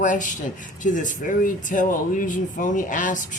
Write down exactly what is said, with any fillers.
Question to this fairy tale illusion phony ass